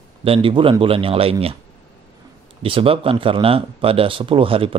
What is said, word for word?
dan di bulan-bulan yang lainnya. Disebabkan karena pada sepuluh hari